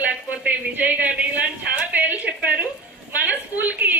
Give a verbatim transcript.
లేకపోతే విజయ్ గాని ఇలాంటి చాలా పేర్లు చెప్పారు. మన స్కూల్ కి